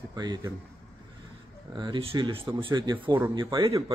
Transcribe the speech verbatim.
Поедем. Решили, что мы сегодня в форум не поедем.